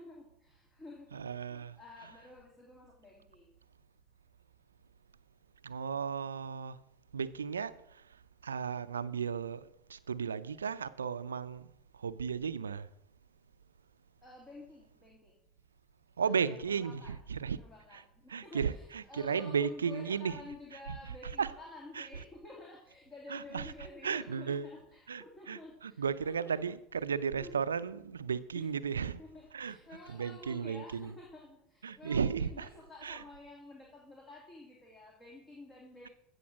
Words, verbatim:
uh, uh, baru habis itu gue masuk banking. Oh, bankingnya uh, ngambil studi lagi kah atau emang hobi aja gimana? Uh, banking, banking. Oh, banking. Kirain kira, kirain uh, banking ini. Juga banking makanan sih. Gak jauh-jauh juga sih. Gua kira kan tadi kerja di restoran banking gitu ya. Banking, banking. Gue suka sama yang mendekat-mendekati gitu ya, banking dan